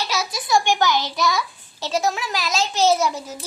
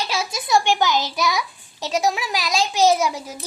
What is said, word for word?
এটা হচ্ছে সোপে পার, এটা এটা তোমরা মেলায় পেয়ে যাবে। যদি